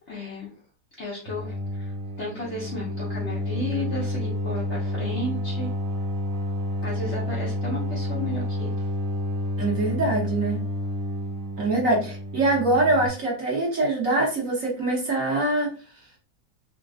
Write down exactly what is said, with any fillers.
É, é, acho que eu tenho que fazer isso mesmo, tocar minha vida, seguir bola pra frente. Às vezes aparece até uma pessoa melhor que ele. É verdade, né? É verdade. E agora eu acho que até ia te ajudar se você começar